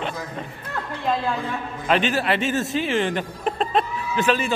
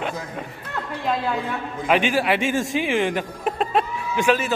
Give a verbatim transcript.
Yeah, yeah, yeah. I didn't, I didn't see you. Just a little.